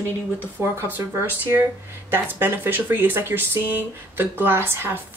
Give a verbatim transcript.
with the Four of Cups reversed here, that's beneficial for you. It's like you're seeing the glass half